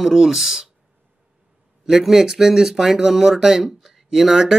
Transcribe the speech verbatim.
rules. Let me explain this point one more time. In order